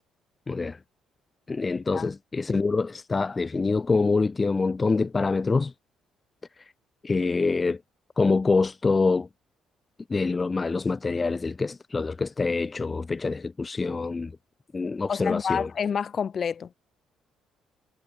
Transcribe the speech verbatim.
moderna. Entonces, ese muro está definido como muro y tiene un montón de parámetros, eh, como costo de lo- ma- los materiales del que, est- lo del que está hecho, fecha de ejecución, mm, O sea, es más, observación. es más completo.